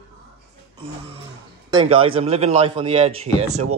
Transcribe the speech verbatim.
Then guys, I'm living life on the edge here, so what